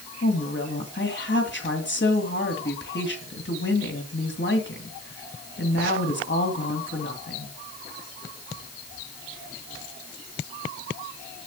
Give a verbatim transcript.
Oh, Marilla, I have tried so hard to be patient and to win Anthony's liking, and now it is all gone for nothing.